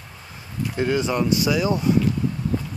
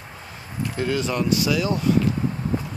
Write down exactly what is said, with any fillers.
It is on sale.